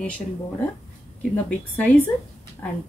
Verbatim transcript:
combination border, కింద big size and